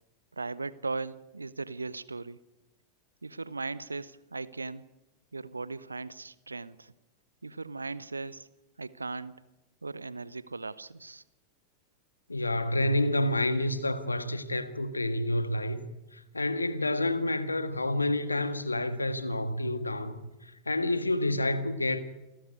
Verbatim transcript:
Private toil is the real story. If your mind says, I can, your body finds strength. If your mind says, I can't, your energy collapses. Yeah, training the mind is the first step to training your life. And it doesn't matter how many times life has knocked you down. And if you decide to get